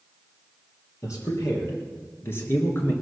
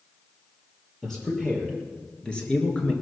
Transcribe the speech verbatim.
Thus prepared, this able commit